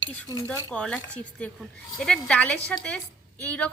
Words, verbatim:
কি সুন্দর করলার চিপস দেখুন, এটা ডালের সাথে এইরকম